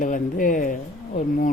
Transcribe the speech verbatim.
வந்து ஒரு மூணு